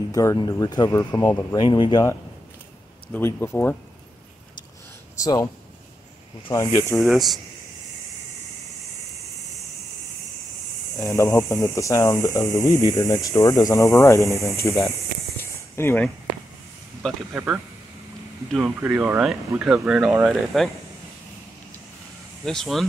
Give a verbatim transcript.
garden to recover from all the rain we got the week before. So we'll try and get through this, and I'm hoping that the sound of the weed eater next door doesn't override anything too bad. Anyway, bucket pepper doing pretty alright, recovering alright I think. This one